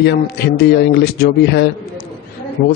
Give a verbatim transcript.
हिंदी या इंग्लिश जो भी है वो